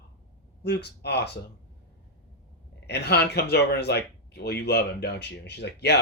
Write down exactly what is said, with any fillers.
Luke's awesome. And Han comes over and is like, well, you love him, don't you? And she's like, yeah,